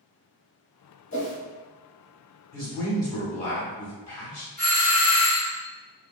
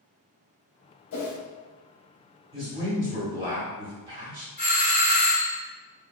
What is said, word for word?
His wings were black with passion.